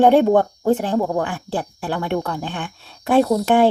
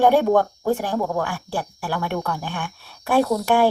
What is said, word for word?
เราได้บวกอุ้ยแสดงว่าบวกกับบวกอ่ะเดี๋ยวแต่เรามาดูก่อนนะคะใกล้คูณใกล้